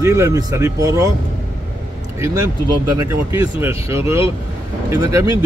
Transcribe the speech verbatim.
élelmiszeriparra, én nem tudom, de nekem a készüves sörről, én nekem mindig